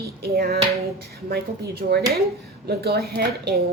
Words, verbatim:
and Michael B. Jordan. I'm going to go ahead and